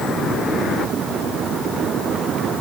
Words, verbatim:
(no speech)